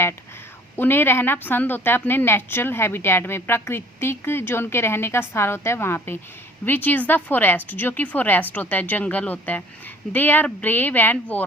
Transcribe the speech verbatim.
उन्हें रहना पसंद होता है अपने नेचुरल हैबिटेट में, प्राकृतिक जो उनके रहने का स्थान होता है वहाँ पे। विच इज़ द फॉरेस्ट, जो कि फॉरेस्ट होता है, जंगल होता है। They are brave and war